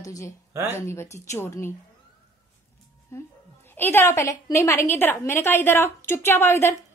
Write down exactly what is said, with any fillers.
तुझे गंदी बच्ची चोरनी। इधर आओ, पहले नहीं मारेंगे, इधर आओ, मैंने कहा इधर आओ, चुपचाप आओ इधर।